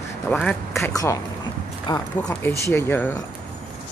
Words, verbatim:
แต่ว่าขายของอ่าพวกของเอเชียเยอะ